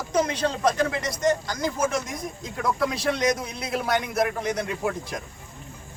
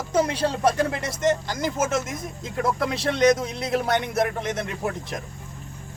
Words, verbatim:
మొత్తం మిషన్లు పక్కన పెట్టేస్తే అన్ని ఫోటోలు తీసి ఇక్కడ ఒక్క మిషన్ లేదు, ఇల్లీగల్ మైనింగ్ జరగడం లేదని రిపోర్ట్ ఇచ్చారు.